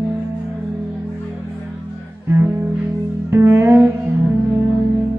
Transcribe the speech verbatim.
(no speech)